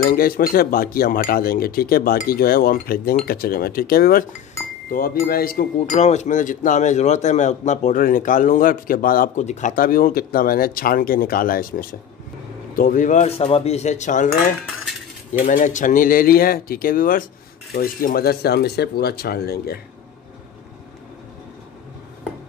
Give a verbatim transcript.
लेंगे इसमें से, बाकी हम हटा देंगे, ठीक है। बाकी जो है वो हम फेंक देंगे कचरे में, ठीक है व्यूअर्स। तो अभी मैं इसको कूट रहा हूँ, इसमें से जितना हमें ज़रूरत है मैं उतना पाउडर निकाल लूँगा, उसके बाद आपको दिखाता भी हूँ कितना मैंने छान के निकाला है इसमें से। तो व्यूअर्स हम अभी इसे छान रहे हैं, ये मैंने छन्नी ले ली है, ठीक है व्यूअर्स। तो इसकी मदद से हम इसे पूरा छान लेंगे।